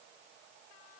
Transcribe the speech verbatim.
(no speech)